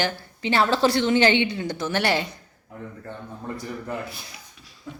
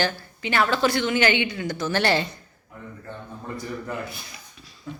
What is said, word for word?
പിന്നെ അവിടെ കുറച്ച് തുണി കഴുകിയിട്ടുണ്ട് തോന്നല്ലേ.